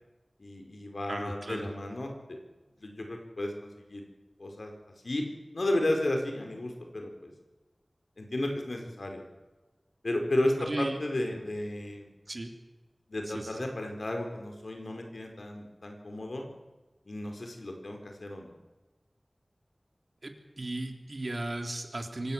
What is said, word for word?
y y va Ah, de la claro. mano, te yo creo que puedes conseguir cosas así. No debería ser así a mi gusto, pero, pues, entiendo que es necesario. Pero pero esta Oye parte de de Sí. de Sí, sí, tratar de sí. aparentar algo que no soy, no me tiene tan tan cómodo, y no sé si lo tengo que hacer o no. Eh, ¿y y has has tenido